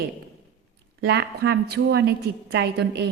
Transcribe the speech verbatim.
และความชั่วในจิตใจตนเอง